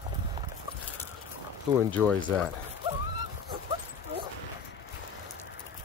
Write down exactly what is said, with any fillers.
Who enjoys that?